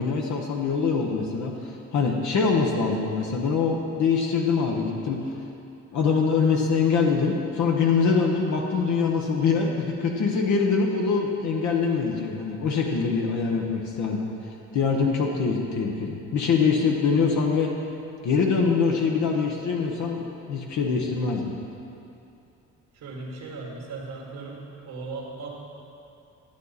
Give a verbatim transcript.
Neyse alsam bir olay oldu mesela. Hani şey olması lazım mesela, ben o değiştirdim abi, gittim. Adamın da ölmesini engelledim. Sonra günümüze döndüm, baktım dünya nasıl bir yer. Kötüyse geri dönüp bunu engellemeyeceğim. Yani o şekilde bir ayar yapmak isterdim. Diğer türlü çok tehlikeli. Bir şey değiştirip dönüyorsan ve geri döndüğünde o şeyi bir daha değiştiremiyorsan hiçbir şey değiştirmezdim. Şöyle bir şey var, mesela